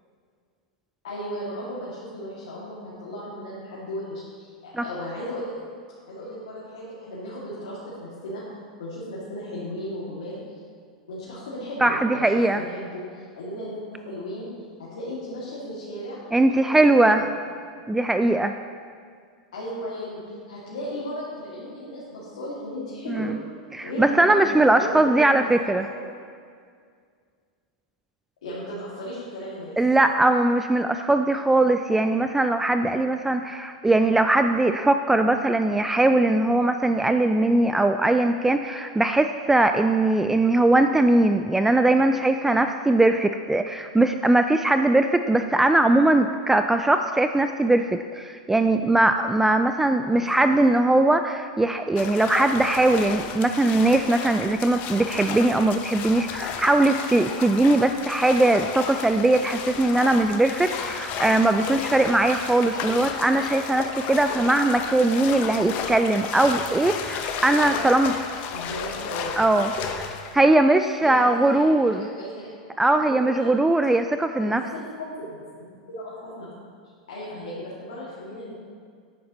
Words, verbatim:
أيوه، برافو ما تشوز الوِحشة، آه طبعًا هيطلّعوا مننا حد وِحِش. أ صح. وعايزة أقول لِك عايزة أقول لِك برّك حاجة، إحنا بناخد الtrust في نَفْسنا ونشوف نَفْسنا حلوين وجُمال من شخص بنحبه، صح، دي أي شخص حقيقة. بنحبه قال لنا إن إحنا حلوين، هتلاقي أنتِ ماشية في الشارع أنتِ حلوة، هتبُصّي دي حقيقة. أيوه، هتلاقي برّك العيون الناس باصّة لِك إن أنتِ حلوة، إمم. ليه؟ بس أنا مش لإن من الأشخاص جواكِ دي على إحساس فكرة. بالسعادة. يعني ما بتتأثّريش بكلام الناس. لأ، ومش من الأشخاص دي خالص، يعني مثلًا لو حد قال لي مثلًا يعني لو حد فكّر مثلًا يحاول إن هو مثلًا يقلِّل منّي أو أيًا كان، باحس إني إن هو أنت مين؟ يعني أنا دايمًا شايفة نَفْسي perfect مش ما فيش حد perfect بس أنا عمومًا ك كشخص شايف نَفْسي perfect يعني ما ما مثلًا مش حد إن هو يح يعني لو حد حاول يعني مثلًا الناس مثلًا إذا كانت بتحبّني أو ما بتحبّنيش، حاولت ت تدّيني بس حاجة طاقة سلبية تحسّسني إن أنا مش perfect آآ ما بيكونش فارق معايا خالص، اللي هو أنا شايفة نَفْسي كده فمهما كان مين اللي هيتكلّم أو إيه، أنا طالما فاهماكِ آه. آه. هي مش بس هي غرور، حاجة كويسة آه، هي مش غرور، هي ثقة في هي النَفْس. self confidence أنتِ كده واثقة في نَفْسِك. أيوه فاهماكِ، بس برّك خلّينا ن